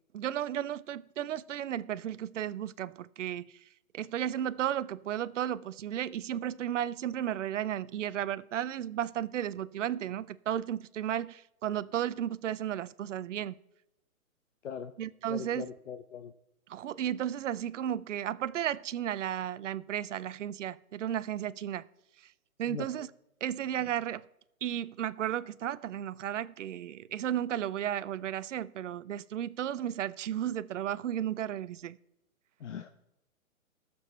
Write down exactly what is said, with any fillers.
Yo no yo no estoy yo no estoy en el perfil que ustedes buscan, porque estoy haciendo todo lo que puedo, todo lo posible, y siempre estoy mal, siempre me regañan. Y la verdad es bastante desmotivante, ¿no? Que todo el tiempo estoy mal, cuando todo el tiempo estoy haciendo las cosas bien. Claro, Y claro, entonces, claro, claro, claro. ju y entonces así como que aparte era china la la empresa, la agencia, era una agencia china. Ya. Entonces, ese día agarré y me acuerdo que estaba tan enojada que eso nunca lo voy a volver a hacer, pero destruí todos mis archivos de trabajo y yo nunca regresé.